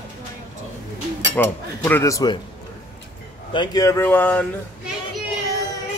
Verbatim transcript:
Well, put it this way. Thank you, everyone.